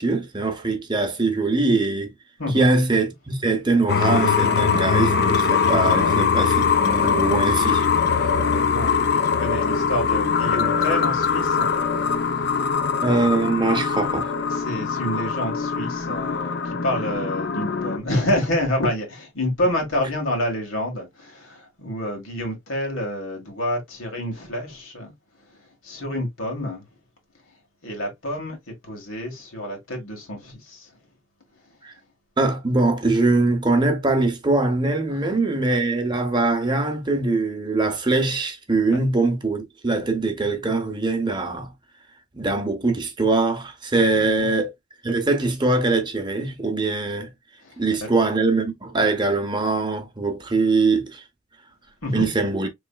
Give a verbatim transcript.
C'est un fruit qui est assez joli et qui a un, Mhm. cer- un certain aura, un certain charisme. Je sais pas, je sais pas si tu le vois ainsi. Ouais. Tu connais l'histoire de l'île aux perles en Suisse? Euh, non, je crois pas. C'est c'est une légende suisse euh, qui parle euh, d'une pomme. Enfin, il y a- une pomme intervient dans la légende où euh, Guillaume Tell euh, doit tirer une flèche sur une pomme et la pomme est posée sur la tête de son fils. Ah, bon, je ne connais pas l'histoire en elle-même, mais la variante de la flèche sur Ouais. une pomme pour la tête de quelqu'un revient dans, dans beaucoup d'histoires. Mhm. C'est c'est de cette histoire qu'elle est tirée, ou bien Eh ben, l'histoire en elle-même a également repris une Mhm. symbolique.